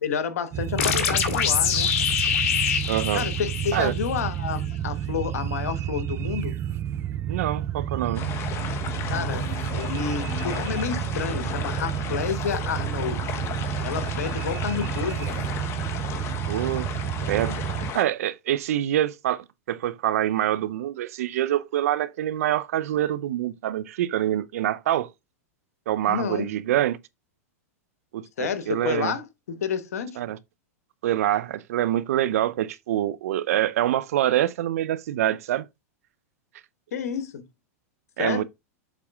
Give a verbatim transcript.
melhora bastante a qualidade do ar, né? Uhum. Cara, você já ah, viu a, a, a flor, a maior flor do mundo? Não, qual que é o nome? Cara, ele, o nome é meio estranho, chama Rafflesia arnold. Ela fede igual carne de porco. Oh, cara, esses dias, você foi falar em maior do mundo, esses dias eu fui lá naquele maior cajueiro do mundo, sabe onde fica? Em, em Natal, que é uma árvore gigante. O Sério? Você foi é... lá? Interessante. Cara, foi lá. Aquilo é muito legal, que é tipo, é, é uma floresta no meio da cidade, sabe? Que isso? É, é muito,